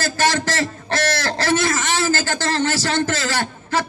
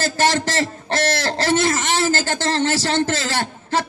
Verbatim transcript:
parte o o ni ha ne ka to mai son entrega